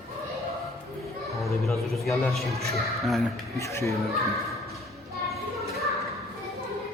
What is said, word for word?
Orada biraz rüzgarlar şey uçuyor. Aynen. Hiçbir şey yok.